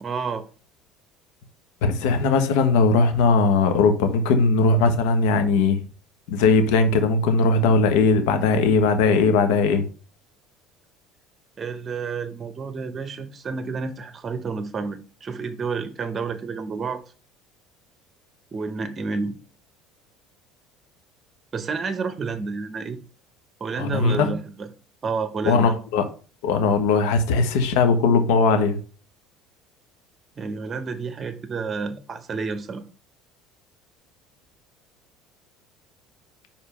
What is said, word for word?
اه. بس احنا مثلا لو رحنا اوروبا ممكن نروح مثلا يعني زي بلان كده، ممكن نروح دولة ايه بعدها ايه بعدها ايه بعدها ايه. ال- الموضوع ده يا باشا، استنى كده نفتح الخريطة ونتفرج نشوف ايه الدول، الكام دولة كده جنب بعض وننقي منهم. بس انا عايز اروح هولندا، يعني انا ايه، هولندا ب- هولندا. بحبها. اه وانا هولندا. والله وانا والله عايز تحس الشعب كله بموضوع عليه. يعني هولندا دي حاجة كده عسلية بصراحة.